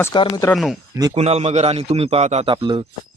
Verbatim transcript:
नमस्कार मित्रांनो, मी कुणाल मगर आणि तुम्ही पाहत आहात आपलं